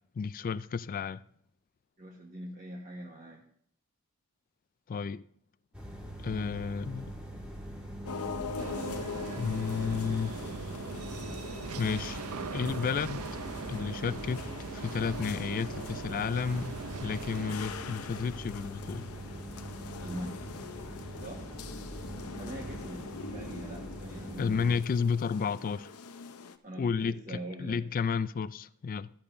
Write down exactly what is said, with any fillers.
ليك سؤال في كأس العالم. يا باشا اديني في اي حاجه انا معاك. طيب. آه... مم، ماشي. ايه البلد اللي شاركت في ثلاث نهائيات لكأس العالم لكن ما ما فازتش بالبطولة؟ المانيا. صح. المانيا كسبت المانيا، لا المانيا. ألمانيا كسبت أربعتاشر. انا كنت وليك لسه هقول لك. ليك كمان فرصة، يلا.